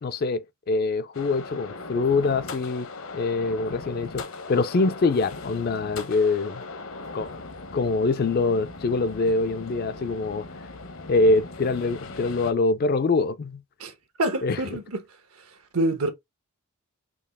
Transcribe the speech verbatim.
no sé, eh, jugo hecho con fruta, así, eh, recién hecho, pero sin sellar, onda, que, co- como dicen los chicuelos de hoy en día, así como eh, tirarle, tirarlo a los perros crudos. Eh, Perro cru- de- de-